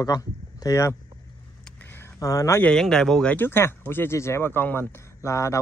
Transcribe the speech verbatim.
bà con. Thì à, nói về vấn đề bồ rễ trước ha, Hữu sẽ chia sẻ bà con mình là đầu